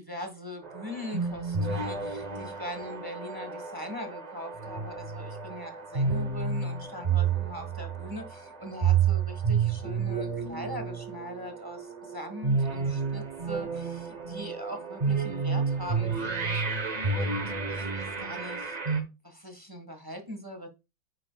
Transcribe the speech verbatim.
Diverse Bühnenkostüme, die ich bei 'nem Berliner Designer gekauft habe. Also, ich bin ja Sängerin und stand häufig mal auf der Bühne und er hat so richtig schöne Kleider geschneidert aus Samt und Spitze, die auch wirklich 'n Wert haben für mich. Und ich weiß gar nicht, äh, was ich nun behalten soll,